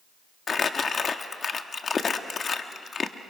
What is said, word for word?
(no speech)